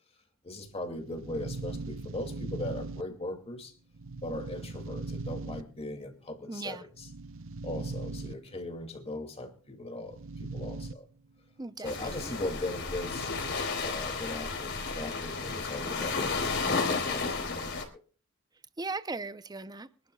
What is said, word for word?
This is probably a good way, especially for those people that are great workers but are introverts and don't like being in public Yeah, settings. Also, so you're catering to those type of people that all people also. So I just see definitely. more benefits uh, than actual detractors in this whole discussion. Yeah, I can agree with you on that.